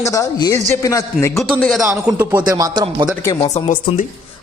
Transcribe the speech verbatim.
కదా, ఏది చెప్పినా నెగ్గుతుంది కదా అనుకుంటూ పోతే మాత్రం మొదటికే మోసం వస్తుంది.